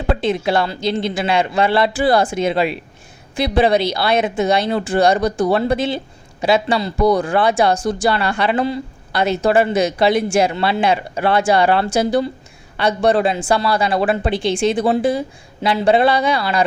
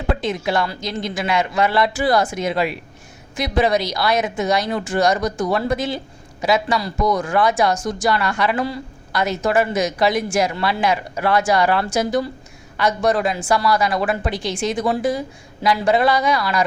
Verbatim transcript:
ஏற்பட்டிருக்கலாம் என்கின்றனர் வரலாற்று ஆசிரியர்கள். பிப்ரவரி ஆயிரத்து ஐநூற்று அறுபத்து ஒன்பதில் ரத்னம் போர் ராஜா சுர்ஜானா ஹரனும் அதைத் தொடர்ந்து கலிஞ்சர் மன்னர் ராஜா ராம்சந்தும் அக்பருடன் சமாதான உடன்படிக்கை செய்து கொண்டு நண்பர்களாக ஆனார்கள்.